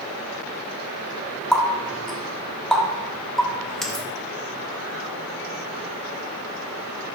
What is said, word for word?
(no speech)